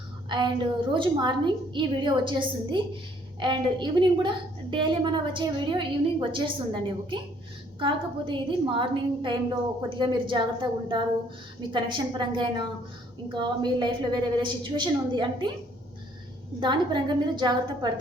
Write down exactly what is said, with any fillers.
And రోజు morning ఈ video వచ్చేస్తుంది అండ్ ఈవినింగ్ కూడా డైలీ మన వచ్చే వీడియో ఈవినింగ్ వచ్చేస్తుందండి. ఓకే, కాకపోతే ఇది మార్నింగ్ టైంలో కొద్దిగా మీరు జాగ్రత్తగా ఉంటారు, మీ కనెక్షన్ పరంగా అయినా ఇంకా మీ లైఫ్లో వేరే వేరే సిచ్యువేషన్ ఉంది అంటే దాని పరంగా మీరు జాగ్రత్త పడతారు.